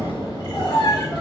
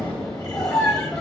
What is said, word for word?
(no speech)